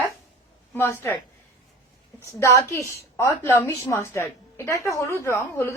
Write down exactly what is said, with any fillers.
Mustard, darkish or প্লামিশ mustard. এটা একটা হলুদ রং, হলুদ